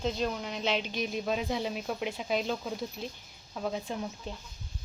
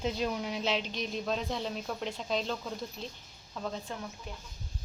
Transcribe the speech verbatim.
तर जेवण आणि लाईट गेली. बरं झालं मी कपडे सकाळी लवकर धुतली. हा बघा चमकते.